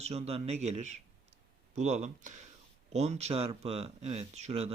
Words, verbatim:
kombinasyondan ne gelir? Bulalım. on çarpı evet şurada